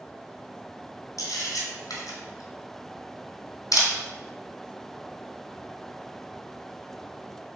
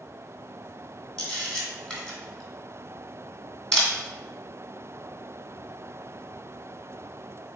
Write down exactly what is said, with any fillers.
(no speech)